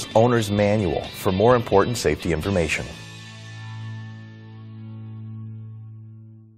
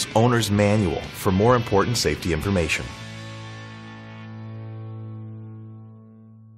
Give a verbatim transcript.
Owner's Manual for more important safety information.